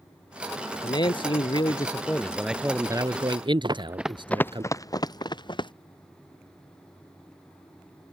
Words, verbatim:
The man seemed really disappointed when I told him that I was going into town instead of coming.